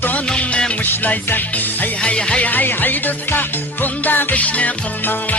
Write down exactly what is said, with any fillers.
Sonunne muşlaysan hay hay hay hay hay dostlar bunda kışne kılmanglar